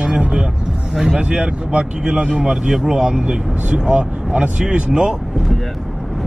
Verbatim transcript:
ਹੁੰਦੇ ਆ ਵੈਸੇ ਯਾਰ ਬਾਕੀ ਗੱਲਾਂ ਜੋ ਮਰਜ਼ੀ ਹੈ bro on the on a serious note